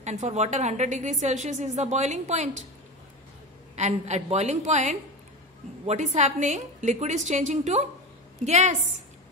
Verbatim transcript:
And for water, one hundred degrees Celsius is the boiling point. And at boiling point, what is happening? Liquid is changing to gas.